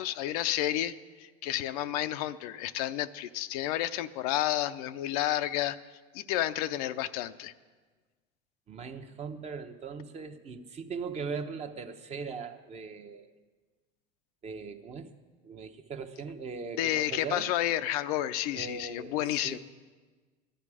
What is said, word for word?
Hay una serie que se llama Mindhunter, está en Netflix, tiene varias temporadas, no es muy larga y te va a entretener bastante. Mindhunter, entonces, y sí tengo que ver la tercera de, de ¿cómo es? Me dijiste recién, eh, ¿qué De pasó ¿Qué ayer? pasó ayer? Hangover, sí, sí, sí, es Eh, buenísimo. sí,